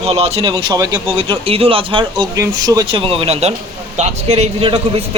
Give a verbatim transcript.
ভালো আছেন এবং সবাইকে পবিত্র ঈদুল আজহার অগ্রিম শুভেচ্ছা এবং অভিনন্দন। তো আজকের এই ভিডিওটা খুবই